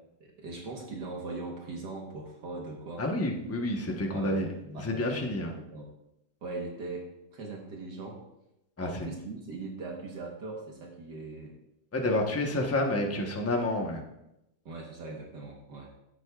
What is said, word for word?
Et je pense qu'il l'a envoyé en prison pour fraude ou Ah quoi. oui, oui, oui, il s'est fait Ouais, condamner. C'est bien fini, hein. ouais, il était très intelligent. Ah, En c'est... plus, lui, c'est- il était accusé à tort, c'est ça qui est. Ouais, d'avoir tué sa femme avec son amant, ouais. Ouais, c'est ça exactement. Ouais.